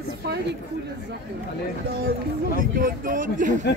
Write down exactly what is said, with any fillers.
Das ist voll die coole Sache. Alle.